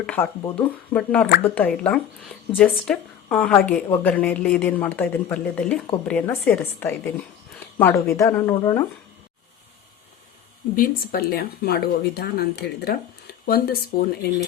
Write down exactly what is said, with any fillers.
ಹಾಕ್ಬೋದು, ಬಟ್ ನಾನು ರುಬ್ಬುತ್ತಾ ಇಲ್ಲ. ಜಸ್ಟ್ ಹಾಗೆ ಒಗ್ಗರಣೆಯಲ್ಲಿ ಇದೇನು ಮಾಡ್ತಾ ಇದ್ದೀನಿ, ಪಲ್ಯದಲ್ಲಿ ಕೊಬ್ಬರಿಯನ್ನು ಸೇರಿಸ್ತಾ ಇದ್ದೀನಿ. ಮಾಡೋ ವಿಧಾನ ನೋಡೋಣ. ಬೀನ್ಸ್ ಪಲ್ಯ ಮಾಡುವ ವಿಧಾನ ಅಂತ ಹೇಳಿದ್ರೆ, ಒಂದು ಸ್ಪೂನ್ ಎಣ್ಣೆ